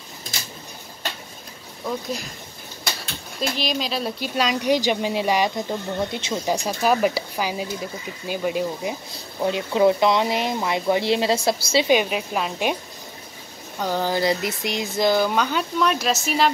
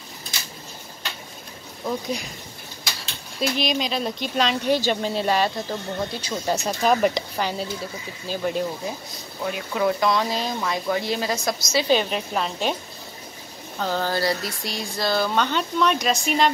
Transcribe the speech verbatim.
Okay, तो ये मेरा लकी प्लांट है। जब मैंने लाया था तो बहुत ही छोटा सा था, बट फाइनली देखो कितने बड़े हो गए। और ये क्रोटॉन है, माय गॉड, ये मेरा सबसे फेवरेट प्लांट है। और दिस इज़ महात्मा ड्रेसिना